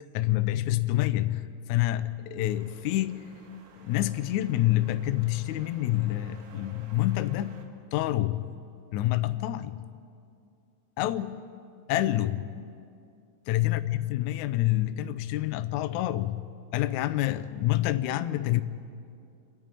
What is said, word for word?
لكن ما بقتش بستمية. فانا آه، في ناس كتير من اللي بقى- كانت بتشتري مني ال- المنتج ده طاروا، اللي هم القطاعي، او قالوا ثلاثين اربعين في المية من اللي كانوا بيشتروا مني قطعوا طاروا. قال لك يا عم منتج، يا عم انت